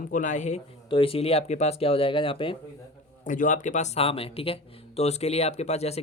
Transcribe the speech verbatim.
खोला है, तो इसीलिए आपके पास क्या हो जाएगा यहाँ पे जो आपके पास शाम है, ठीक है, तो उसके लिए आपके पास जैसे